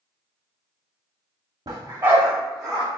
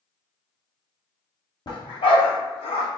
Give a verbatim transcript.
(no speech)